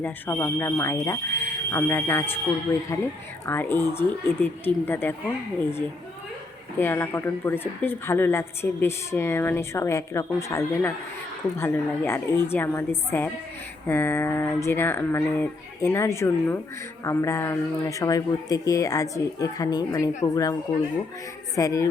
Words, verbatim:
এরা সব আমরা মায়েরা আমরা নাচ করব এখানে। আর এই যে এদের টিমটা দেখো, এই যে কেরালা কটন পরেছে, বেশ ভালো লাগছে, বেশ মানে সব একরকম সাজবে না, খুব ভালো লাগে। আর এই যে আমাদের স্যার, যেটা মানে এনার জন্য আমরা সবাই প্রত্যেকে আজ এখানে মানে প্রোগ্রাম করব স্যারের